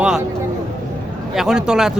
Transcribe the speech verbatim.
এখনই তলায় এত